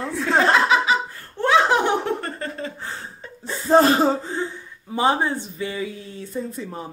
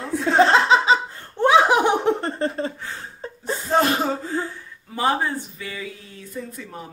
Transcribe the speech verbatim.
Wow. So mom is very Cincy mom